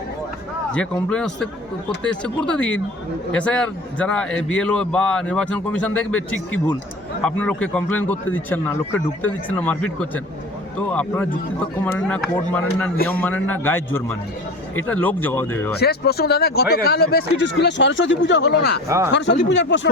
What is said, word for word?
যে কমপ্লেন করতে এসছে করতে দিন। এসআইআর যারা বিএলও বা নির্বাচন কমিশন দেখবে ঠিক কি ভুল। আপনার লোককে কমপ্লেন করতে দিচ্ছেন না, লোককে ঢুকতে দিচ্ছেন না, মারপিট করছেন। তো আপনারা যুক্তিতর্ক মানেন না, কোর্ট মানেন না, নিয়ম মানেন না, গায়ের জোর মানেন, এটা লোক জবাব দেবে। শেষ প্রশ্ন দাদা, গতকালও বেশ কিছু স্কুলে সরস্বতী পুজো হলো না, সরস্বতী পূজার প্রশ্ন